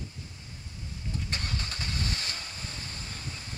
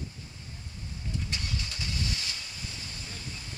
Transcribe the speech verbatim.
(no speech)